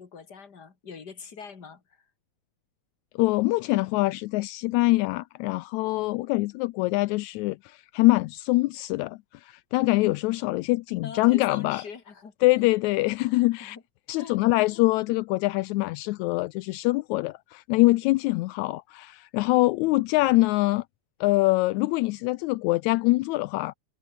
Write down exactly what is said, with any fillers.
国家呢？有一个期待吗？我目前的话是在西班牙，然后我感觉这个国家就是还蛮松弛的，但感觉有时候少了一些紧嗯，很张感吧。松弛。对对对，是总的来说，这个国家还是蛮适合就是生活的。那因为天气很好，然后物价呢，呃，如果你是在这个国家工作的话。